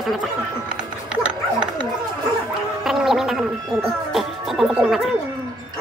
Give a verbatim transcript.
matcha.